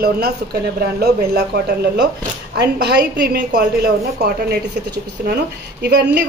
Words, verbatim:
ఉన్న సుకన్య బ్రాండ్ లో Bella cotton లలో అండ్ హై ప్రీమియం క్వాలిటీలో ఉన్న కాటన్ నైటీస్ అయితే చూపిస్తున్నాను. ఇవన్నీ